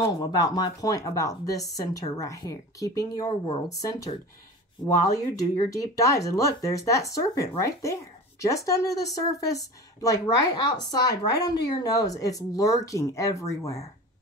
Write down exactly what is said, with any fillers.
home about my point about this center right here, keeping your world centered while you do your deep dives. And look, there's that serpent right there, just under the surface, like right outside, right under your nose. It's lurking everywhere.